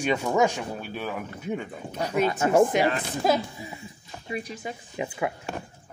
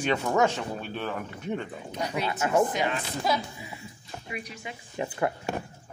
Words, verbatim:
Easier for Russia when we do it on computer, though. Three two six. Three two six. That's correct.